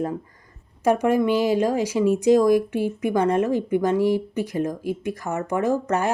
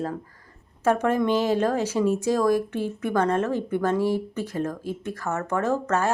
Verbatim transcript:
দিলাম। তারপরে মেয়ে এলো, এসে নিচে ও একটু ইপ্পি বানালো, ইপ্পি বানিয়ে ইপ্পি খেলো। ইপ্পি খাওয়ার পরেও প্রায়